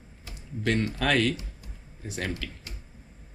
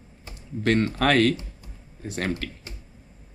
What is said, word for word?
bin I is empty.